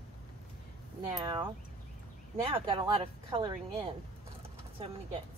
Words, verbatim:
Now, now I've got a lot of coloring in. So I'm going to get